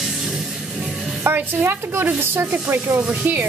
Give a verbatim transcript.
Alright, so we have to go to the circuit breaker over here.